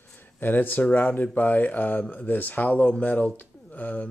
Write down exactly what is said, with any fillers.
and it's surrounded by um, this hollow metal um,